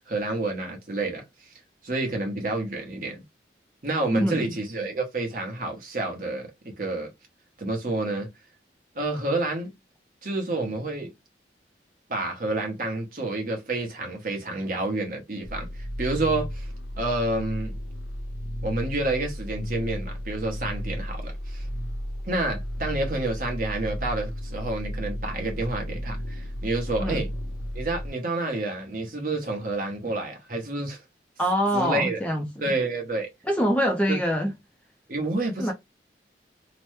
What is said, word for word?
荷兰文啊之类的，所以可能比较远一点。那我们这里其实有一个非常好笑的一个，怎么说呢？呃，荷兰就是说我们会把荷兰当做一个非常非常遥远的地方，比如说，嗯、呃，我们约了一个时间见面嘛，比如说三点好了。那当你的朋友三点还没有到的时候，你可能打一个电话给他，你就说，哎、欸，你到你到那里了？你是不是从荷兰过来啊？还是不是？哦，之类的，这样子，对对对。为什么会有这个？我也不是，